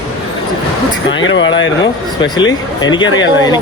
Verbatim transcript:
ഭയങ്കര പാടായിരുന്നു. സ്പെഷ്യലി എനിക്കറിയാലോ, എനിക്ക്